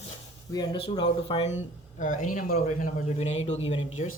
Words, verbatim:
we understood how to find uh, any number of rational numbers between any two given integers.